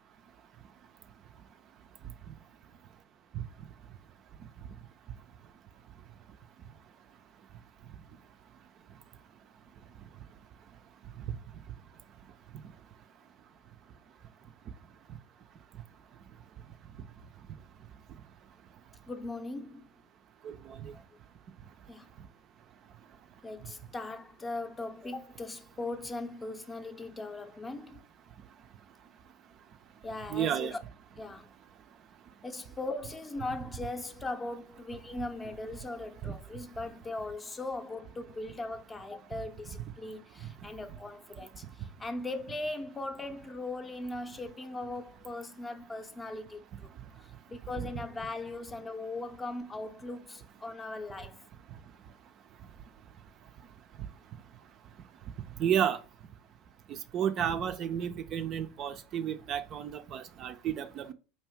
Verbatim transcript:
Good morning. Good morning. Yeah, let's start the topic the sports and personality development. Yeah, Yeah, as you, yeah. yeah, a sports is not just about winning a medals or a trophies, but they also about to build our character, discipline, and a confidence. And they play important role in uh, shaping our personal personality too, because in our values and overcome outlooks on our life. Yeah, sport have a significant and positive impact on the personality development.